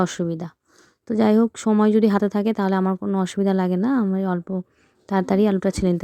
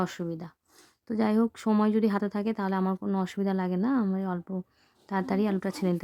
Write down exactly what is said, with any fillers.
অসুবিধা। তো যাই হোক, সময় যদি হাতে থাকে তাহলে আমার কোনো অসুবিধা লাগে না, আমি অল্প তাড়াতাড়ি আলুটা ছেড়ে নিতে